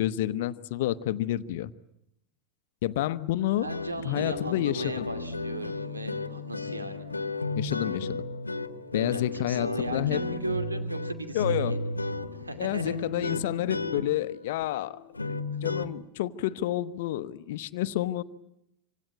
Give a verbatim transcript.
gözlerinden sıvı akabilir diyor. Ya ben bunu hayatımda yaşadım. Başlıyorum ve nasıl yani? Yaşadım yaşadım. Beyaz yaka hayatımda hep... Yok yok. Beyaz yakada insanlar hep böyle ya canım çok kötü oldu, işine son mu